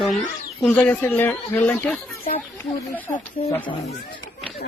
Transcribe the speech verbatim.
কোন জায়গায় আছে রেল লাইনটা?